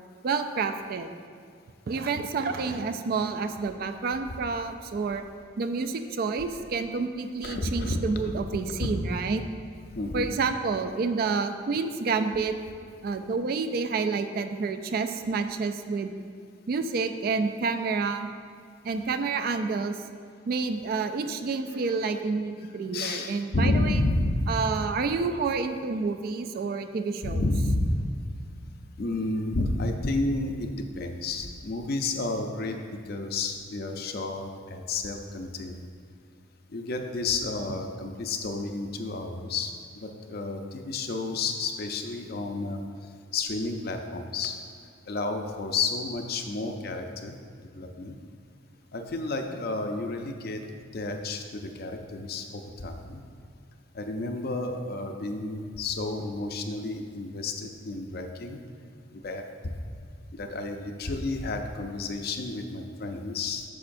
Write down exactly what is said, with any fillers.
well crafted. Even something as small as the background props or the music choice can completely change the mood of a scene, right? For example, in the Queen's Gambit, uh, the way they highlighted her chess matches with music and camera and camera angles made uh, each game feel like a mini thriller. And by the way, uh, are you more into movies or T V shows? Mm, I think it depends. Movies are great because they are short and self-contained. You get this uh, complete story in two hours. But uh, T V shows, especially on uh, streaming platforms, allow for so much more character development. I feel like uh, you really get attached to the characters over time. I remember uh, being so emotionally invested in Breaking Bad that I literally had conversation with my friends